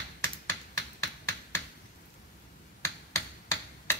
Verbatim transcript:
(no speech)